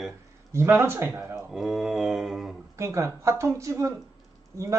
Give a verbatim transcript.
이만 원 차이 나요. 오... 그러니까 화통집은 이만